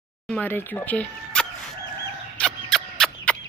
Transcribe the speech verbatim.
हमारे चूचे